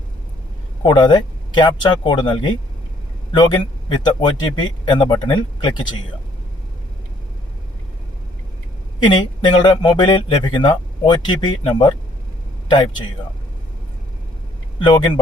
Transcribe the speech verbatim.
കൂടാതെ captcha code നൽകി login വിത്ത് O T P എന്ന ബട്ടണിൽ ക്ലിക്ക് ചെയ്യുക. ഇനി നിങ്ങളുടെ മൊബൈലിൽ ലഭിക്കുന്ന O T P number type ചെയ്യുക. ലോഗിൻ